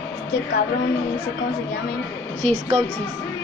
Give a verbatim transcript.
Este cabrón, ni sé cómo se llame. Chiscosis.